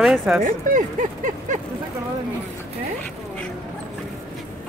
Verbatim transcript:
Cabezas. ¿Se acordó de mí? ¿Eh?